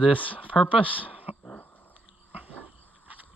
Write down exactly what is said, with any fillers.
this purpose.